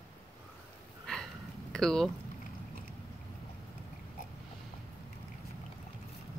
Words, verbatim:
Cool.